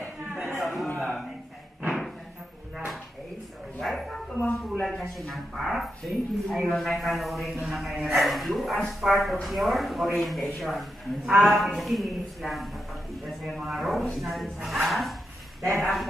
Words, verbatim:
Sa Pulag. Sa Pulag. Okay, so welcome to Mount Pulag National Park. Thank you. Ayun, may panoorin mo na kayo review as part of your orientation. Ah, fifteen minutes lang. Napakita sa mga rows natin sa taas. Then after